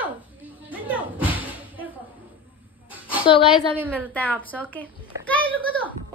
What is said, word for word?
So guys अभी मिलते हैं आपसे, ओके।